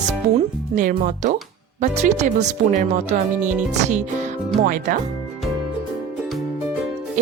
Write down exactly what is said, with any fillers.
স্পুনের মতো বা three table স্পুনের মতো আমি নিয়ে নিচ্ছি ময়দা।